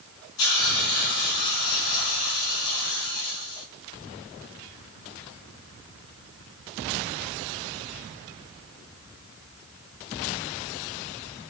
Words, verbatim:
(no speech)